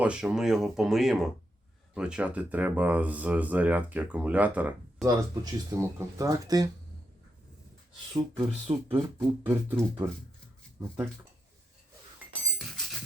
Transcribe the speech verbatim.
Що ми його помиємо, почати треба з зарядки акумулятора. Зараз почистимо контакти. Супер, супер, пупер, трупер. Ну так